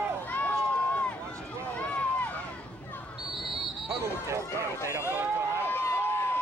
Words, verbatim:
Huddle. They don't go into a huddle.